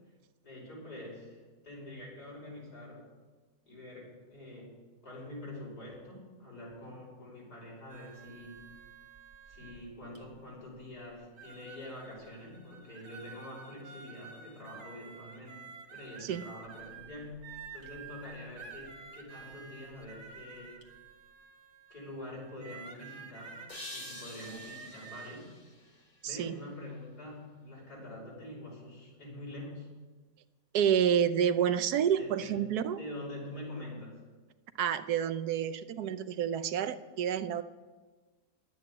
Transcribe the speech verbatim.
De hecho, pues tendría que organizar y ver eh, cuál es mi presupuesto, hablar con, con mi pareja, a ver si, si cuántos, cuántos días tiene ella de vacaciones, porque yo tengo más flexibilidad porque trabajo virtualmente, pero ella sí Sí, trabaja presencial. Entonces tocaría ver qué, qué tantos días, a ver qué, qué lugares podríamos visitar y si podríamos visitar varios. Ve, sí. una pregunta, ¿las cataratas del Iguazú es muy lejos? Eh, de Buenos Aires, por De, de ejemplo, donde tú me comentas. ah, de donde yo te comento que es el glaciar, queda en la